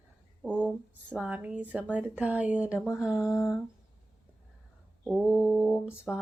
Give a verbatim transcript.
ओम स्वामी समर्थाय नमः. ओम स्वामी